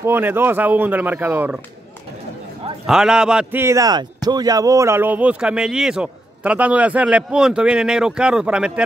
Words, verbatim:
Pone dos a uno el marcador. A la batida, Chuya Bola, lo busca Mellizo, tratando de hacerle punto. Viene Negro Carlos para meter